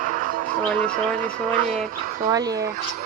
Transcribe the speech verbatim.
Şöyle şöyle şöyle şöyle.